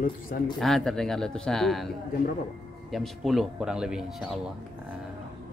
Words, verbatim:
Letusan gitu. Ah, terdengar letusan. Itu jam berapa, Pak? Jam sepuluh kurang lebih, insya Allah. Ah.